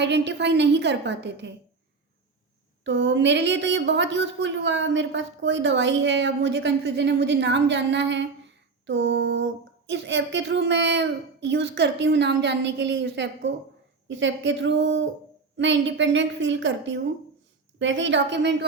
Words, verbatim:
Identify नहीं कर पाते थे। तो मेरे लिए तो ये बहुत यूज़फुल हुआ। मेरे पास कोई दवाई है, अब मुझे कन्फ्यूज़न है, मुझे नाम जानना है, तो इस ऐप के थ्रू मैं यूज़ करती हूँ नाम जानने के लिए इस ऐप को। इस ऐप के थ्रू मैं इंडिपेंडेंट फील करती हूँ। वैसे ही डॉक्यूमेंट